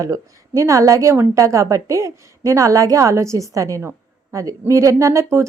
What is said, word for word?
నేను అలాగే ఉంటా కాబట్టి నేను అలాగే ఆలోచిస్తాను నేను. అది మీరు ఎన్నన్నా